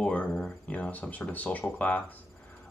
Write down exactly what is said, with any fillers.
or, you know, some sort of social class.